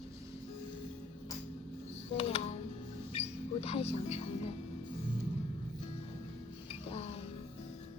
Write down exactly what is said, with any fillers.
虽然不太想承认，但